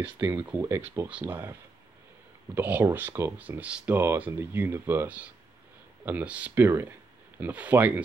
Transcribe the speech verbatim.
this thing we call Xbox Live, with the horoscopes and the stars and the universe and the spirit and the fighting